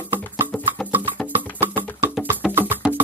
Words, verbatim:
(no speech)